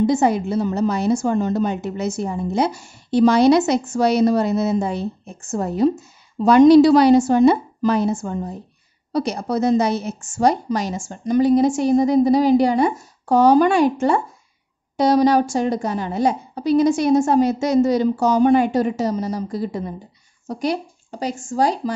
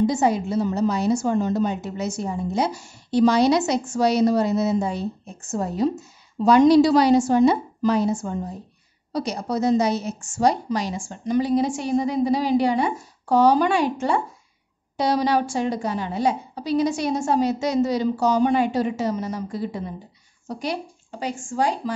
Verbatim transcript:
രണ്ട് സൈഡിൽ നമ്മൾ മൈനസ് വൺ കൊണ്ട് മൾട്ടിപ്ലൈ ചെയ്യുകയാണെങ്കിൽ ഈ മൈനസ് എക്സ് വൈ എന്ന് പറയുന്നത് എന്തായി? X വൈയും one into minus one minus വണ്ണും ആയി. ഓക്കെ, അപ്പോൾ ഇതെന്തായി? X Y minus one. നമ്മളിങ്ങനെ ചെയ്യുന്നത് എന്തിനു വേണ്ടിയാണ്? കോമൺ ആയിട്ടുള്ള ടേമിന് ഔട്ട് സൈഡ് എടുക്കാനാണ് അല്ലേ? അപ്പോൾ ഇങ്ങനെ ചെയ്യുന്ന സമയത്ത് എന്ത് വരും? കോമൺ ആയിട്ട് ഒരു ടേമിന് നമുക്ക് കിട്ടുന്നുണ്ട്. ഓക്കെ, അപ്പോൾ എക്സ് വൈ